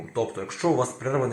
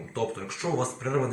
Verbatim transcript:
Тобто, якщо у вас прерваний